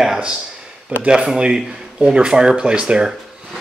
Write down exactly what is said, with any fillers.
gas, but definitely older fireplace there.